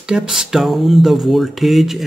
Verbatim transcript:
steps down the voltage